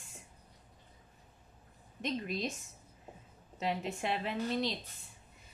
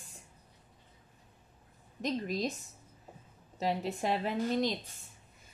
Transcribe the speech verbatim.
degrees, twenty-seven minutes.